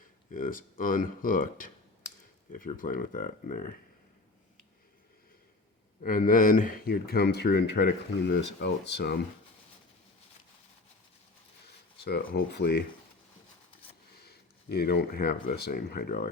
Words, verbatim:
is unhooked if you're playing with that in there. And then you'd come through and try to clean this out some. So hopefully you don't have the same hydraulic